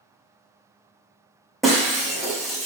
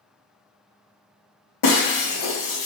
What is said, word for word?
(no speech)